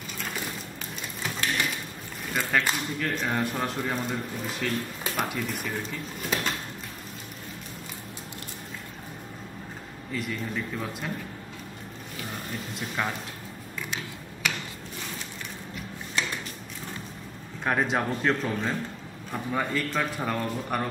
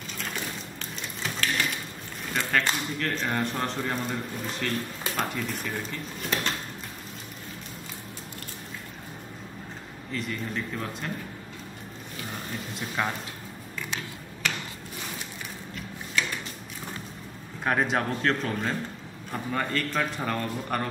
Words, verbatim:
এটা ফ্যাক্টরি থেকে সরাসরি আমাদের সেই পাঠিয়ে দিচ্ছে আর কি। এই যে এখানে দেখতে পাচ্ছেন এটা হচ্ছে কাঠ, কাঠের যাবতীয় প্রবলেম। আপনারা এই কাঠ ছাড়াও আরও